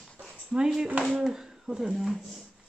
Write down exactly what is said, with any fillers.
Maybe it was a, I don't know.